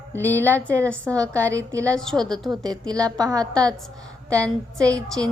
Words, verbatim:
लीलाचे सहकारी तिलाच शोधत होते. तिला पाहताच त्यांचे चिन्ह